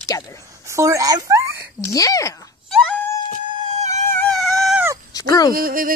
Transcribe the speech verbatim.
together. Forever? Yeah. Yeah. Screw. Wait, wait, wait, wait.